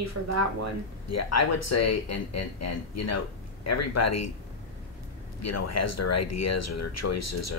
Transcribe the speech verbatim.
for that one. Yeah, I would say, and, and, and you know, everybody, you know, has their ideas or their choices or